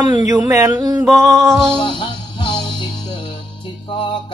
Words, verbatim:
อยู่แม่นบ่